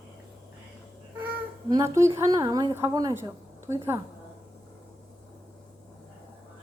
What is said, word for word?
না তুই খা না, আমি খাবো না এসব, তুই খা।